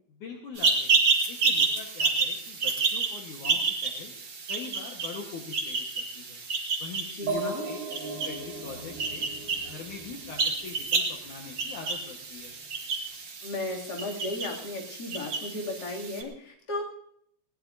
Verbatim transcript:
बिल्कुल लाते हैं। देखिए होता क्या है कि बच्चों और युवाओं की पहल कई बार बड़ों को भी प्रेरित करती है। वहीं कोरोना के फ्रेंडली प्रोजेक्ट से घर में भी प्राकृतिक विकल्प अपनाने की आदत बढ़ती है। मैं समझ गई, आपने अच्छी बात मुझे बताई है। तो